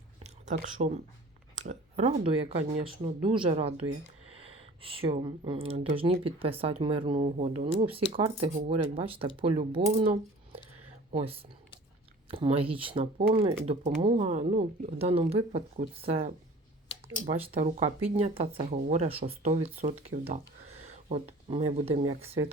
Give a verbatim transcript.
Так що радує, звісно, дуже радує, що повинні підписати мирну угоду. Ну, всі карти говорять, бачите, полюбовно. Ось, магічна допомога. Ну, в даному випадку це, бачите, рука піднята, це говорить, що сто відсотків да. От ми будемо як святкувати.